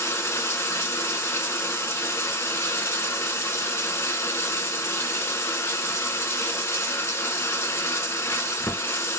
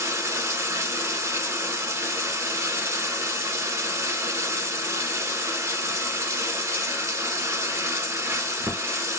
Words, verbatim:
(no speech)